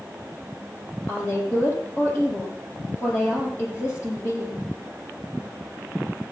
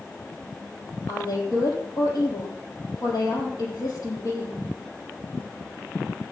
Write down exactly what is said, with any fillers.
Are they good or evil? For they are existing beings.